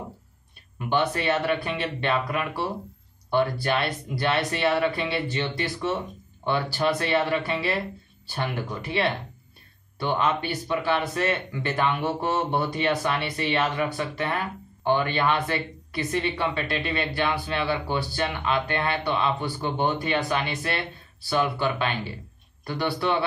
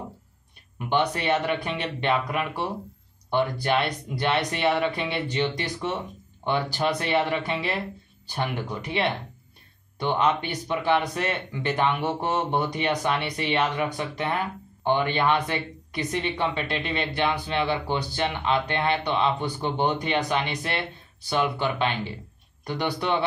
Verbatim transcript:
ब से याद रखेंगे व्याकरण को, और जाय जाय से याद रखेंगे ज्योतिष को, और छ से याद रखेंगे छंद को। ठीक है, तो आप इस प्रकार से वेदांगों को बहुत ही आसानी से याद रख सकते हैं। और यहाँ से किसी भी कॉम्पिटिटिव एग्जाम्स में अगर क्वेश्चन आते हैं तो आप उसको बहुत ही आसानी से सॉल्व कर पाएंगे। तो दोस्तों अगर